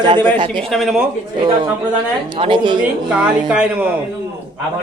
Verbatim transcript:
অনেকেই